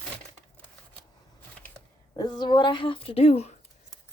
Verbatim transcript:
This is what I have to do.